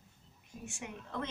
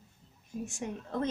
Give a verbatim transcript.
Let me say, oh